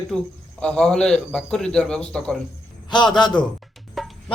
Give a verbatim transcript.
একটু হলে ভাগ করে দেওয়ার ব্যবস্থা করেন। হ্যাঁ দাদু।